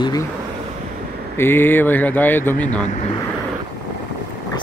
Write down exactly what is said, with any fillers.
І виглядає домінантним.